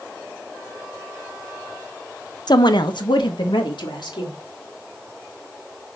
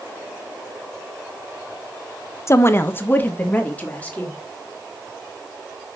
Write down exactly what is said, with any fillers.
Someone else would have been ready to ask you.